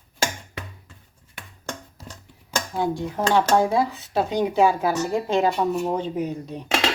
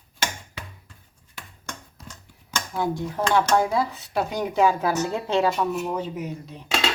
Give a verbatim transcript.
ਹਾਂਜੀ, ਹੁਣ ਆਪਾਂ ਇਹਦਾ ਸਟਫਿੰਗ ਤਿਆਰ ਕਰ ਲਈਏ, ਫਿਰ ਆਪਾਂ ਮੋਮੋਜ਼ ਵੇਲਦੇ ਹਾਂ।